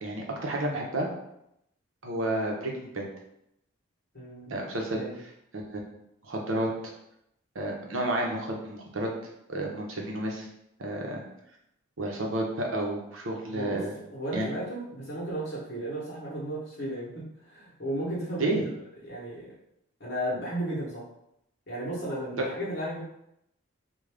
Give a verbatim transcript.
يعني اكتر حاجه انا بحبها هو بريكنج باد. مم. ده مسلسل جامد. آه، مخدرات، آه، نوع معين من المخد- المخدرات، آه، منسبين ومس، آه، وعصابات بقى وشغل. هو آه، بص، هو انا يعني تابعته بس انا ممكن اوثق فيه لان انا صاحبي احمد بيناقش فيه دايما. وممكن تفهم من ليه؟ كده يعني. انا بحبه جدا بصراحه. يعني بص، انا من طب الحاجات اللي عجبت.